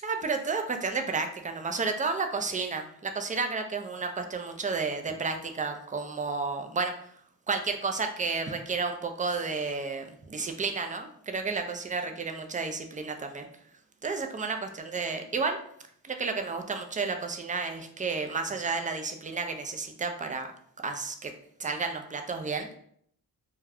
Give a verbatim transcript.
Ah, pero todo es cuestión de práctica nomás, sobre todo en la cocina. La cocina creo que es una cuestión mucho de, de práctica, como, bueno, cualquier cosa que requiera un poco de disciplina, ¿no? Creo que la cocina requiere mucha disciplina también. Entonces es como una cuestión de... Igual, creo que lo que me gusta mucho de la cocina es que más allá de la disciplina que necesita para que salgan los platos bien,